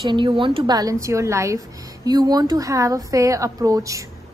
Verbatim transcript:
You want to balance your life. You want to have a fair approach